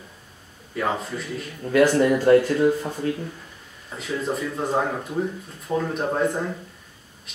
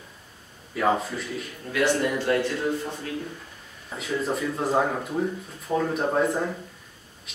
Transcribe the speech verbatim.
Ja, flüchtig. Und wer sind deine drei Titelfavoriten? Ich würde jetzt auf jeden Fall sagen, Abdul wird vorne mit dabei sein.